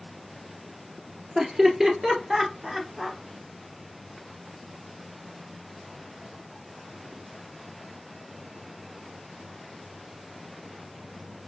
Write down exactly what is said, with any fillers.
(no speech)